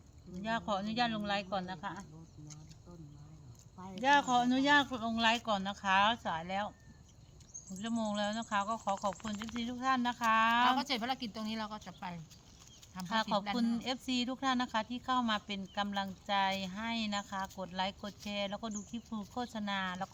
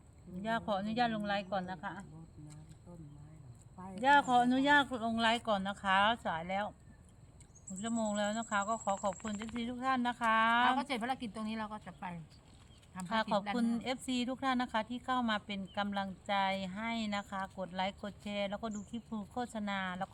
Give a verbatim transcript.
ย่าขออนุญาตลงไลฟ์ก่อนนะคะย่าขออนุญาตลงไลฟ์ก่อนนะคะสายแล้วถึงชั่วโมงแล้วนะคะก็ขอขอบคุณทุกทีทุกท่านนะคะเราก็เสร็จภารกิจตรงนี้เราก็จะไปทำภารกิจขอบคุณ เอฟ ซี ทุกท่านนะคะที่เข้ามาเป็นกำลังใจให้นะคะกดไลค์กดแชร์แล้วก็ดูคลิปโฆษณาแล้ว